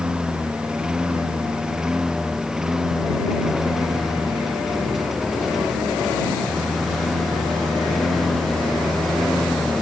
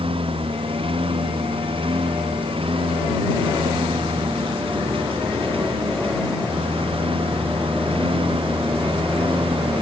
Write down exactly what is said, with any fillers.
(no speech)